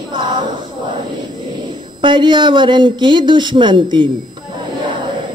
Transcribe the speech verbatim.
पर्यावरण की दुश्मन तीन।